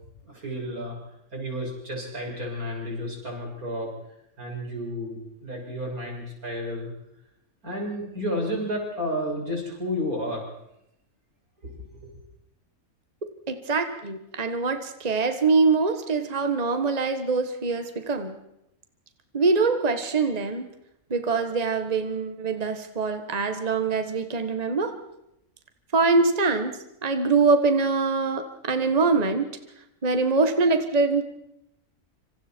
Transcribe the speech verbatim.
I feel uh, like your chest tighten and your stomach drop, and you like your mind spiral, and you assume that uh, just who you are. Exactly. And what scares me most is how normalized those fears become. We don't question them because they have been with us for as long as we can remember. For instance, I grew up in a, an environment where emotional expression